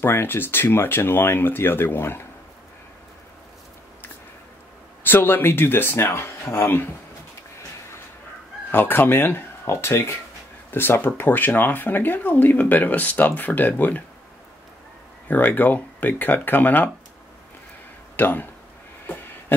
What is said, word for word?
branch is too much in line with the other one. So let me do this now. Um, I'll come in, I'll take this upper portion off, and again I'll leave a bit of a stub for deadwood. Here I go, big cut coming up, done.